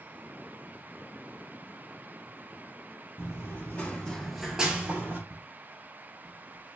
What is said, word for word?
(no speech)